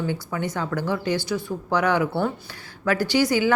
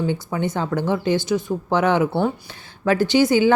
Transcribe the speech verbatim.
Mix பண்ணி சாப்பிடுங்க. ஒரு டேஸ்ட்டு சூப்பராக இருக்கும். பட் சீஸ் இல்ல